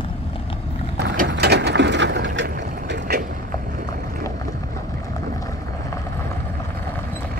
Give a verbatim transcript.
(no speech)